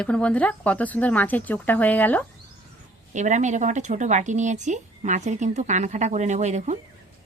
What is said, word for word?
দেখুন বন্ধুরা কত সুন্দর মাছের চোখটা হয়ে গেল। এবার আমি এরকম একটা ছোট বাটি নিয়েছি, মাছের কিন্তু কানখাটা করে নেব। এই দেখুন